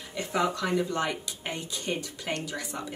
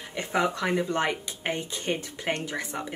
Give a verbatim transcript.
It felt kind of like a kid playing dress up